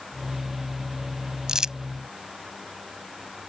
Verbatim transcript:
(no speech)